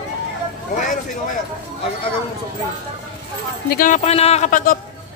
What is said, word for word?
Okay, ano sa'yo kaya? Aga mo sa opening. Hindi ka nga pa nakakapag-op.